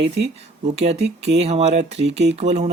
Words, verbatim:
थी वो क्या थी, के हमारा थ्री के इक्वल होना